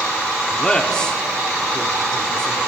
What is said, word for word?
Let's